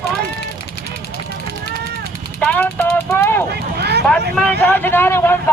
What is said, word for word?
การต่อสู้มันไม่ช้าชนะในวัน